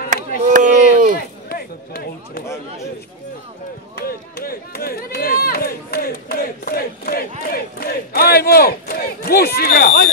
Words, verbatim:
Ajmo! Buši ga!